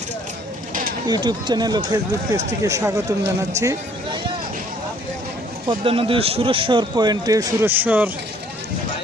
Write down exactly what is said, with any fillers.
YouTube channel ও Facebook পেজটিকে স্বাগতম জানাচ্ছি। পদ্মা নদীর সুরেশ্বর পয়েন্টে সুরেশ্বর